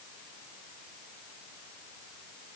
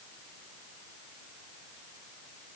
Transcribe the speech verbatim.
(no speech)